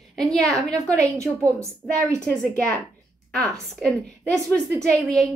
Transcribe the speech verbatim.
And yeah, I mean, I've got angel bumps. There it is again. Ask. And this was the daily angel